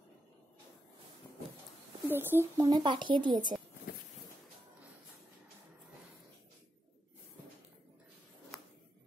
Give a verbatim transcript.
দেখি মনে পাঠিয়ে দিয়েছে।